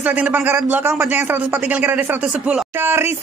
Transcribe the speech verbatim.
Sliding depan karet belakang panjang seratus empat, tinggal kira ada seratus sepuluh. Cari